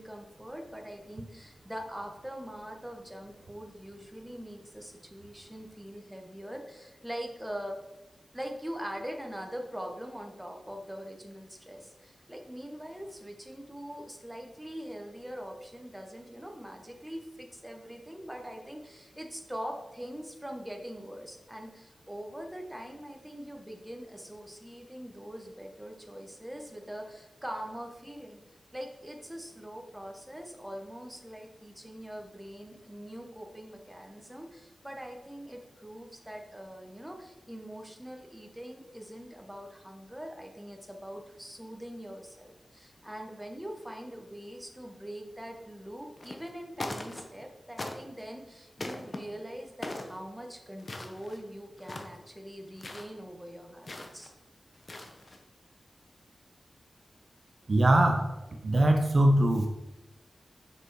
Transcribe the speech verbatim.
comfort, but I think the aftermath of junk food usually makes the situation feel heavier. Like, uh, like you added another problem on top of the original stress. Like, meanwhile, switching to slightly healthier option doesn't, you know, magically fix everything, but I think it stops things from getting worse. And over the time, I think you begin associating those better choices with a calmer feeling. Like, it's a slow process, almost like teaching your brain new coping mechanism. But I think it proves that, uh, you know, emotional eating isn't about hunger. I think it's about soothing yourself. And when you find ways to break that loop, even in tiny steps, I think then you realize that how much control you can actually regain over your habits. Yeah, that's so true.